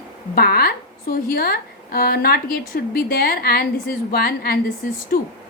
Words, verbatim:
bar. So here uh, not gate should be there, and this is one and this is two.